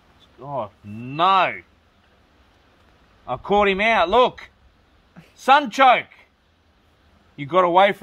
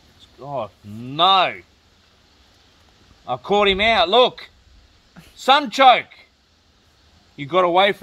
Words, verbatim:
Oh, no. I caught him out. Look. Sunchoke. You got away from